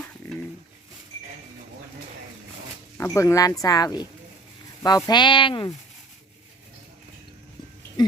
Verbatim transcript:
เอาเบิ่งลานสาวอีกเบาแพง